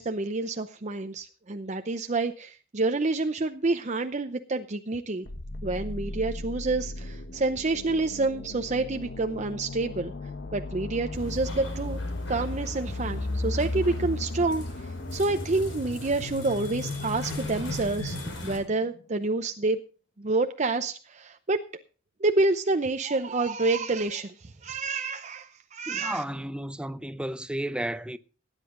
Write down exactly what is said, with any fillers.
the millions of minds. And that is why journalism should be handled with a dignity. When media chooses sensationalism, society becomes unstable. But media chooses the truth, calmness, and fact. Society becomes strong. So I think media should always ask themselves whether the news they broadcast, but they builds the nation or break the nation. Yeah, you know, some people say that we